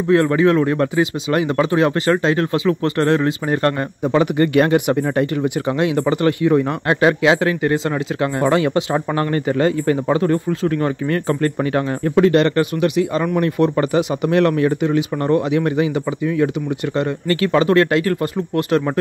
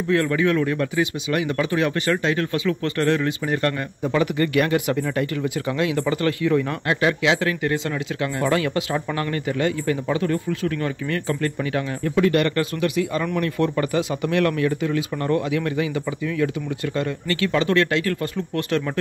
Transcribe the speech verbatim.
புயல் வடிவேலுடைய பர்த்டே ஸ்பெஷலாக இந்த படத்துடைய அஃபிஷியல் டைட்டில் ஃபர்ஸ்ட் லுக் போஸ்டரை ரிலீஸ் பண்ணியிருக்காங்க. இந்த படத்துக்கு கேங்கர்ஸ் அப்படின்னு டைட்டில் வச்சிருக்காங்க. இந்த படத்துல ஹீரோயினா ஆக்டர் கேத்தரின் தெரேசா நடிச்சிருக்காங்க. படம் எப்ப ஸ்டார்ட் பண்ணாங்கன்னு தெரியல. இப்போ இந்த படத்துடைய ஃபுல் ஷூட்டிங் வரைக்குமே கம்ப்ளீட் பண்ணிட்டாங்க. எப்படி டைரக்டர் சுந்தர் சி அரண்மனை ஃபோர் படத்தை சத்தமே இல்லாம எடுத்து ரிலீஸ் பண்ணாரோ அதே மாதிரி தான் இந்த படத்தையும் எடுத்து முடிச்சிருக்காரு. இன்னைக்கு படத்துடைய டைட்டில் ஃபர்ஸ்ட் லுக் போஸ்டர் மட்டும்